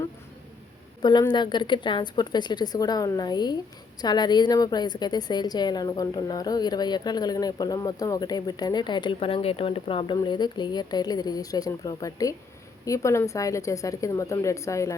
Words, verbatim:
పొలం దగ్గరికి transport facilities కూడా ఉన్నాయి. చాలా రీజనబుల్ ప్రైస్కి అయితే సేల్ చేయాలనుకుంటున్నారు. ఇరవై ఎకరాలు కలిగిన ఈ పొలం మొత్తం ఒకటే బిట్ అండి. టైటిల్ పరంగా ఎటువంటి ప్రాబ్లం లేదు. క్లియర్ టైటిల్, ఇది రిజిస్ట్రేషన్ ప్రాపర్టీ. ఈ పొలం సాయిల్ వచ్చేసరికి ఇది మొత్తం రెడ్ సాయిల్